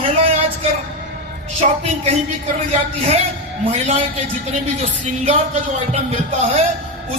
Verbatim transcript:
महिलाएं आजकल शॉपिंग कहीं भी करने जाती है, महिलाएं के जितने भी जो श्रृंगार का जो आइटम मिलता है